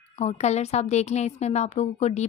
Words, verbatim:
और कलर्स आप देख लें, इसमें मैं आप लोगों को डीप